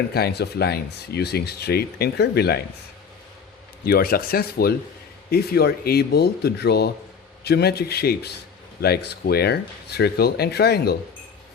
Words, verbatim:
kinds of lines using straight and curvy lines. You are successful if you are able to draw geometric shapes like square, circle, and triangle.